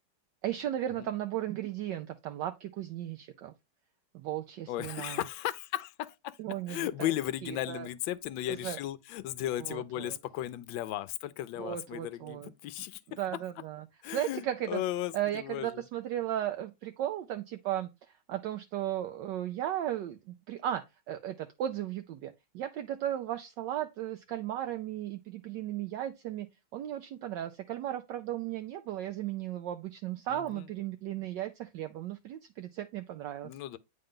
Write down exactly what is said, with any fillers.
А еще, наверно, там набор ингредиентов, там лапки кузнечиков, волчья Ой. слюна. Чего-нибудь там Были в оригинальном какие-то рецепте, но я уже решил сделать его вот более вот. спокойным для вас. Только для вас, Вот мои вот дорогие вот. подписчики. Да-да-да. Знаете, как этот, О, э, Господи я когда-то Боже. смотрела, э, прикол там типа о том, что, э, я, э, при а, э, этот отзыв в "Ютубе": "Я приготовил ваш салат, э, с кальмарами и перепелиными яйцами. Он мне очень понравился. Кальмаров, правда, у меня не было, я заменил его обычным салом, а Мгм. перепелиные яйца хлебом. Но, в принципе, рецепт мне понравился". Ну да.